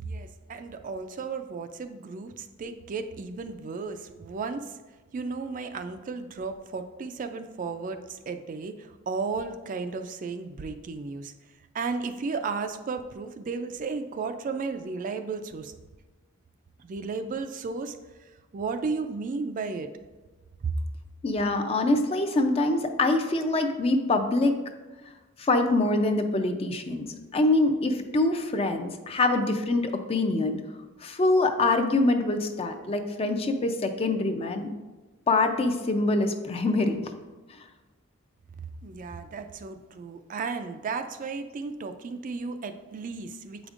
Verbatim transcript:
Yes, and also our WhatsApp groups, they get even worse. Once, you know, my uncle dropped forty-seven forwards a day, all kind of saying breaking news. And if you ask for proof, they will say got from a reliable source. Reliable source? What do you mean by it? Yeah, honestly, sometimes I feel like we public fight more than the politicians. I mean, if two friends have a different opinion, full argument will start. Like friendship is secondary, man. Party symbol is primary. Yeah, that's so true. And that's why I think talking to you at least we